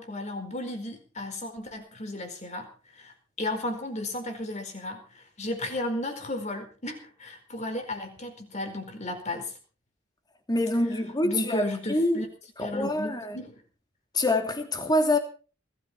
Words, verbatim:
pour aller en Bolivie, à Santa Cruz de la Sierra. Et en fin de compte, de Santa Cruz de la Sierra, j'ai pris un autre vol pour aller à la capitale, donc La Paz. Mais donc, du coup, tu Donc, as euh, je te pris laisse faire le trois, euh, tu as pris trois avions.